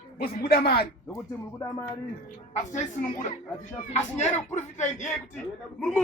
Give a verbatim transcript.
Muda mali. Nokuti muda mali. Asesi nunguda. Asinyane kuprofita ndiye kuti